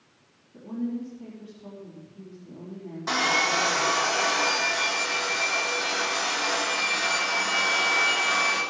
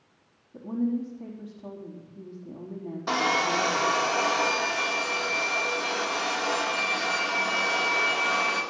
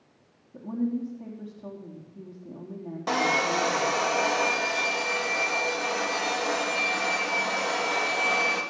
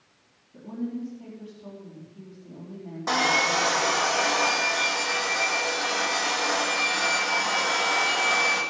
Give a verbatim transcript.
But when the newspapers told me he was the only man to be